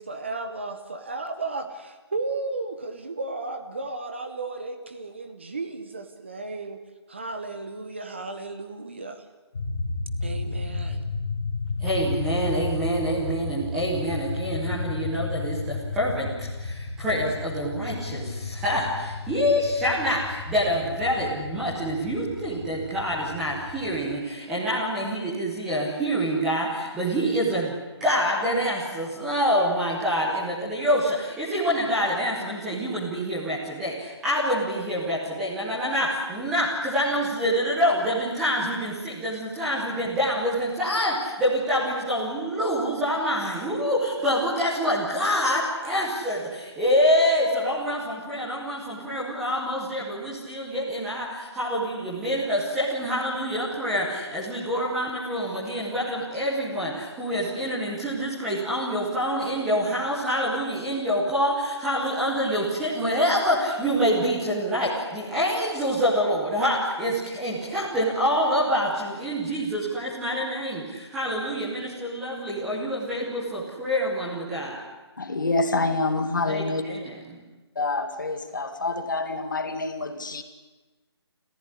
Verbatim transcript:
forever, forever. Because you are our God, our Lord and King. In Jesus' name, hallelujah, hallelujah. Amen. Amen, amen, amen, and amen again. How many of you know that it's the fervent prayers of the righteous, ye shall not, that availeth much? And if you think that God is not hearing, and not only is he a hearing God, but he is a God that answers. Oh my God, in the, in the ocean. If he wasn't a God that answers, let me tell you, you wouldn't be here right today. I wouldn't be here right today. No, no, no, no, no. Because I know there have been times we've been sick. There's been times we've been down. There's been times that we thought we was going to lose our mind. Ooh, but well, guess what? God answered. Yeah, so don't run from prayer. Don't run from prayer. We're almost there, but we're still yet in our hallelujah minute, a second hallelujah prayer as we go around the room. Again, welcome everyone who has entered into this grace on your phone, in your house, hallelujah, in your car, hallelujah, under your tent, wherever you may be tonight. The angels of the Lord huh, is encamping all about you in Jesus Christ's mighty name. Hallelujah. Minister Lovely, are you available for prayer, woman of God? Yes, I am. Hallelujah. Amen. God, praise God. Father God, in the mighty name of Jesus.